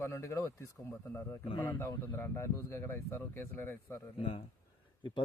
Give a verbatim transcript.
నుండి కూడా తీసుకొని పోతున్నారు. ఇక్కడ అంతా ఉంటుంది రండా లూజ్ గా కూడా ఇస్తారు, కేసులైనా ఇస్తారు.